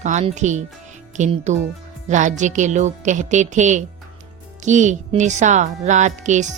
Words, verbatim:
कान थी, किंतु राज्य के लोग कहते थे कि निशा रात के